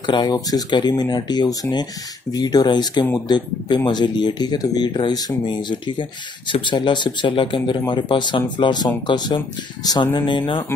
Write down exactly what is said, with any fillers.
क्रायोप्सिस कैरीमिनाटी है, उसने वीट और राइस के मुद्दे पे मजे लिए, ठीक है। तो वीट, राइस, मेज, ठीक है। सिप्सेला सिप्सेला के अंदर हमारे पास सनफ्लावर सॉन्कस, सन ने ना